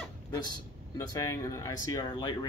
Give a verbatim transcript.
this the Fang and the I C are light